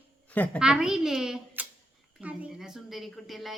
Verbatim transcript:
അറിയില്ലേ പിന്നെ സുന്ദരി കുട്ടിയല്ല